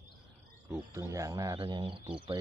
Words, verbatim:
ปลูกทั้งอย่างหน้าทั้งยังปลูกไป